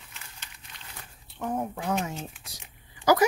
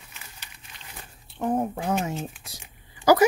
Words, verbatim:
All right. Okay.